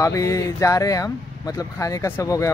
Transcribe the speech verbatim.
अभी जा रहे हैं हम, मतलब खाने का सब हो गया।